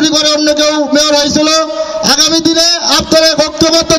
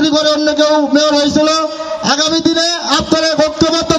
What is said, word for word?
ঘরে অন্য কেউ মেয়র হয়েছিল। আগামী দিনে আপনারা বক্তব্য